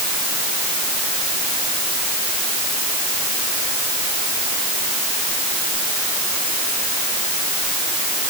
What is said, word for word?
(no speech)